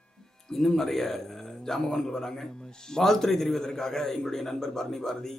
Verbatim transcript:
இன்னும் நிறைய ஜாம்பவான்கள் வராங்க. வாழ்த்துறை தெரிவதற்காக எங்களுடைய நண்பர் பரணி பாரதி,